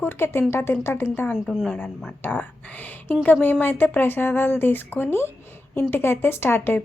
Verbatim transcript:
ఊరికే తింటా తింటా తింటా అంటున్నాడు అనమాట. ఇంకా మేమైతే ప్రసాదాలు తీసుకొని ఇంటికైతే స్టార్ట్ అయిపోయాం.